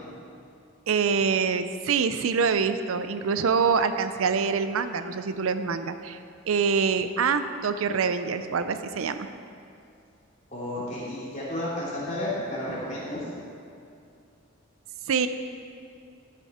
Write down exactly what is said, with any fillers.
Eh, sí, sí lo he visto. Incluso alcancé a leer el manga. No sé si tú lees manga. Eh, ah, Tokyo Revengers o algo así se llama. Sí,